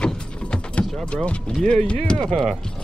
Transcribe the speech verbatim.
Nice job, bro. Yeah, yeah.